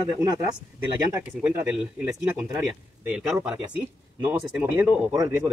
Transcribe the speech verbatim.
una atrás de la llanta que se encuentra del, en la esquina contraria del carro para que así no se esté moviendo o corra el riesgo de